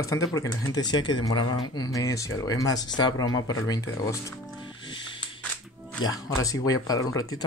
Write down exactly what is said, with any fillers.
bastante porque la gente decía que demoraban un mes y algo. Es más, estaba programado para el veinte de agosto. Ya, ahora sí voy a parar un ratito.